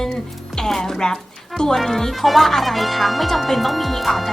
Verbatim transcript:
Air Wrap ตัวนี้เพราะว่าอะไรคะไม่จำเป็นต้องมีอ่า